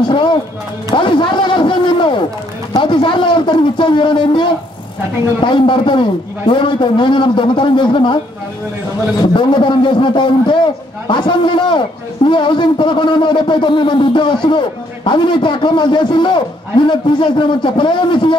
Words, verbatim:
పదిసార్లు కలిసాను నిన్ను, పదిసార్లు ఎవరితో ఇచ్చాను ఇరవై ఏంటి టైం పడుతుంది. ఏమైతుంది? నేను దొంగతనం చేసినా దొంగతనం చేసినట్టు ఉంటే అసెంబ్లీలో ఈ హౌసింగ్ పదకొండు వందల డెబ్బై తొమ్మిది మంది ఉద్యోగస్తులు అవినీతి అక్రమాలు చేసిందో వీళ్ళకి తీసేసినామని చెప్పలేదు మీ సీఎం.